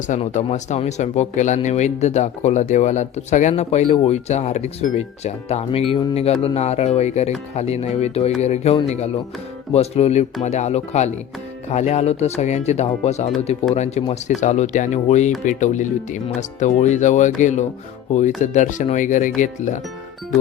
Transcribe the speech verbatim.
सण होता. मस्त आम्ही स्वयंपाक केला, नैवेद्य दाखवला देवाला. तर सगळ्यांना पहिले होळीच्या हार्दिक शुभेच्छा. तर आम्ही घेऊन निघालो नारळ वगैरे, खाली नैवेद्य वगैरे घेऊन निघालो. बसलो लिफ्टमध्ये, आलो खाली. खाली आलो तर सगळ्यांची धावपळ चालू होती, पोरांची मस्ती चालू होती आणि होळी पेटवलेली होती. मस्त होळीजवळ गेलो, होळीचं दर्शन वगैरे घेतलं.